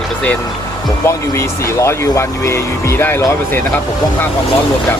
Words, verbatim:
เปอร์เซ็นต์ ปกป้อง ยู วี สี่ร้อย ยู วัน ยู เอ ยู วี ได้ ร้อยเปอร์เซ็นต์ นะครับปกป้องค่าความร้อนรวมจาก